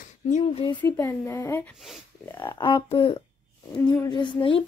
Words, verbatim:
New dress ही पहनना है। आप न्यू ड्रेस नहीं